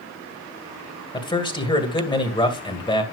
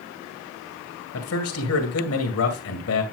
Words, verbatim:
At first he heard a good many rough and back